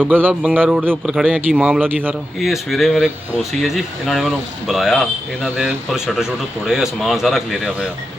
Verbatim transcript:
ਸ਼ੁਗਰ ਸਾਹਿਬ Banga road ਦੇ ਉੱਪਰ ਖੜੇ ਆ, ਕੀ ਮਾਮਲਾ ਕੀ ਸਾਰਾ? ਇਹ ਸਵੇਰੇ ਮੇਰੇ ਪੜੋਸੀ ਹੈ ਜੀ, ਇਹਨਾਂ ਨੇ ਮੈਨੂੰ ਬੁਲਾਇਆ, ਇਹਨਾਂ ਦੇ ਉੱਪਰ ਸ਼ਟਰ ਸ਼ਟਰ ਤੋੜੇ, ਸਮਾਨ ਸਾਰਾ ਖਲੇਰਿਆ ਹੋਇਆ।